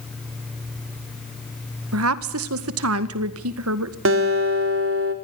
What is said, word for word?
Perhaps this was the time to repeat Herbert's